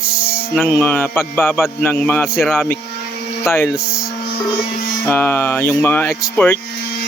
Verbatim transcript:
ng uh, pagbabad ng mga ceramic tiles, uh, yung mga expert